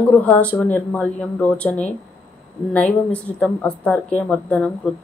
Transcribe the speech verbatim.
गृहाशुभ निर्माल्यं रोचने नैव मिश्रितम् अस्तार्क्य मर्दनं कृत्वा